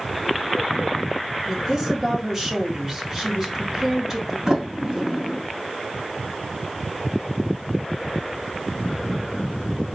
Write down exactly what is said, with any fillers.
With this above her shoulders, she was prepared to protect.